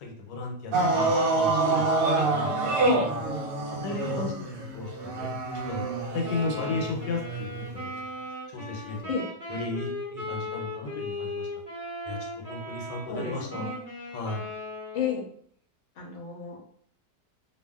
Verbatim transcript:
갑자기 보란티아与えられた時体験のバリエーションを増やすっていうことに調整してみると、よりいい、いい感じなのかなというふうに感じました。いや、ちょっと本当に参考になりました。はい。ええ。あの